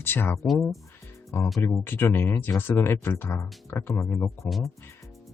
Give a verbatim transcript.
설치하고 어, 그리고 기존에 제가 쓰던 앱들 다 깔끔하게 놓고